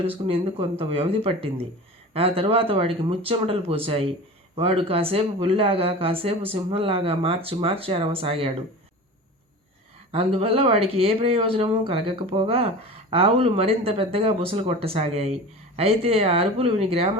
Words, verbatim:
తెలుసుకునేందుకు కొంత వ్యవధి పట్టింది. ఆ తర్వాత వాడికి ముచ్చెమటలు పోశాయి. వాడు కాసేపు పులిలాగా కాసేపు సింహంలాగా మార్చి మార్చి అరవసాగాడు. అందువల్ల వాడికి ఏ ప్రయోజనము కలగకపోగా ఆవులు మరింత పెద్దగా బుసలు కొట్టసాగాయి. అయితే ఆ అరుపులు విని గ్రామ